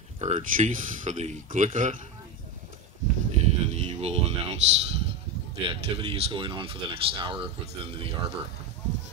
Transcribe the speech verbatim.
our chief for the Glica, and he will announce the activities going on for the next hour within the Arbor.